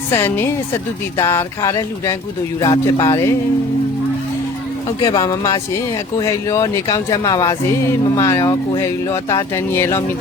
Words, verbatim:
Sunny, Sadudita, Kara, Ludan, Kudu, Yurap, Pare. Okay, Bama Mashi, Kuhelo, Nikam Jamawasi, Mamma, Kuhelo, Daniel,